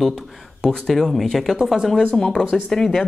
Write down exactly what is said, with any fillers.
produto posteriormente. Aqui eu estou fazendo um resumão para vocês terem uma ideia